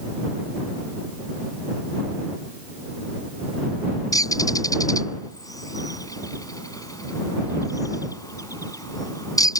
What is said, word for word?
(no speech)